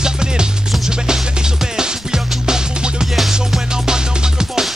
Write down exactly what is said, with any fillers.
tapping in. Social better is a bed. To be on to go for what yeah. So when I'm on the microphone,